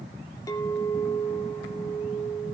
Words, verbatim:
(no speech)